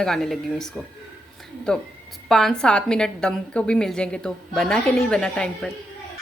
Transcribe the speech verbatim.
लगाने लगी हूँ इसको। तो पाँच सात मिनट दम को भी मिल जाएंगे तो बना के नहीं बना टाइम पर।